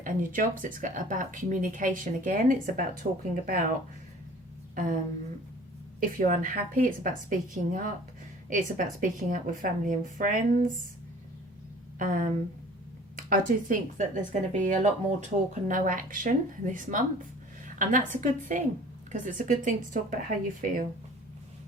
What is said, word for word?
and your jobs. It's about communication again. It's about talking about um, if you're unhappy, it's about speaking up. It's about speaking up with family and friends. Um, I do think that there's going to be a lot more talk and no action this month. And that's a good thing, because it's a good thing to talk about how you feel.